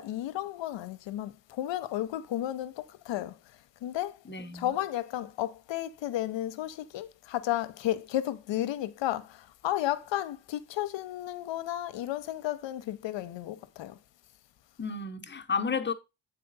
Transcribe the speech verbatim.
이런 건 아니지만 보면 얼굴 보면은 똑같아요. 근데 네. 저만 약간 업데이트되는 소식이 가장 게, 계속 느리니까 아 약간 뒤처지는구나 이런 생각은 들 때가 있는 것 같아요. 음, 아무래도